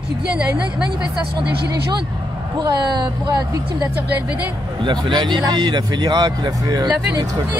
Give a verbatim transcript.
Qui viennent à une manifestation des Gilets jaunes pour, euh, pour être victime d'un tir de L B D. Il a fait la Libye, il a fait l'Irak, il a fait, euh, il a fait les trucs.